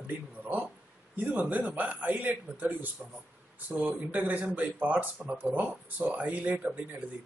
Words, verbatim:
அப்படின்னு வரும். இது வந்து நம்ம ஐலேட் மெத்தட் யூஸ் பண்ணோம். ஸோ இன்டகிரேஷன் பை பார்ட்ஸ் பண்ண போகிறோம். ஸோ ஐலேட் அப்படின்னு எழுதி